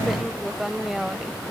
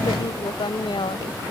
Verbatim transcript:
Pergi dua kami yang